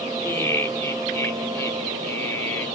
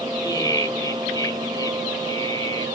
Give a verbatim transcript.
(no speech)